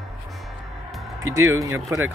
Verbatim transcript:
If you do, you know, put a